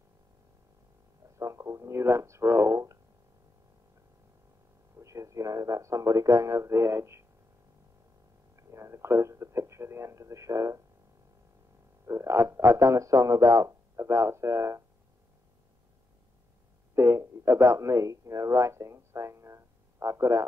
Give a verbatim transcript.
a song called New Lamps for Old, which is, you know, about somebody going over the edge. You know, the close of the picture, the end of the show. But I've, I've done a song about about uh, being about me, you know, writing, saying uh, I've got out.